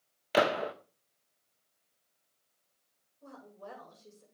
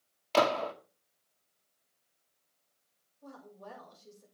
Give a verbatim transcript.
Well well, she's